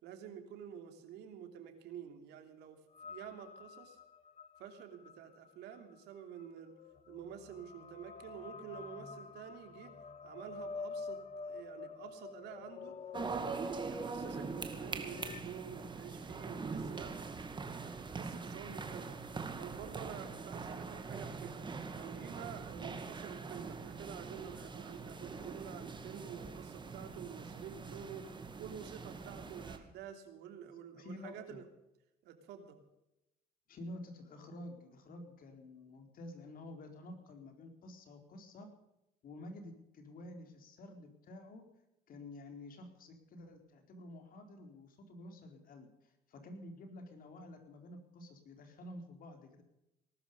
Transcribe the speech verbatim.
لازم يكون الممثلين متمكنين. يعني لو ياما قصص فشلت بتاعت افلام بسبب ان الممثل مش متمكن، وممكن لو ممثل تاني جه عملها بابسط يعني بابسط اداء عنده. والموسيقى بتاعته والاحداث والحاجات اللي اتفضل. في نقطة الإخراج، الإخراج كان ممتاز لأنه هو بيتنقل ما بين قصة وقصة، وماجد الكدواني في السرد بتاعه كان يعني شخص كده تعتبره محاضر وصوته بيوصل للقلب، فكان بيجيب لك ينوع لك ما بين القصص، بيدخلهم في بعض كده.